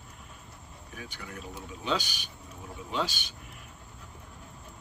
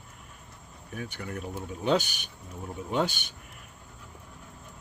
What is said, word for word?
Okay, it's going to get a little bit less, a little bit less.